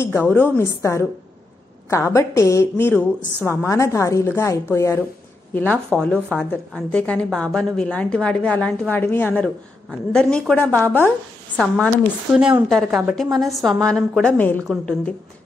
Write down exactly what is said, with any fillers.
గౌరవం ఇస్తారు. కాబట్టే మీరు స్వమానధారీలుగా అయిపోయారు. ఇలా ఫాలో ఫాదర్. అంతేకాని బాబా నువ్వు ఇలాంటి వాడివి అలాంటి వాడివి అనరు. అందరినీ కూడా బాబా సమ్మానం ఇస్తూనే ఉంటారు. కాబట్టి మన స్వమానం కూడా మేల్కుంటుంది.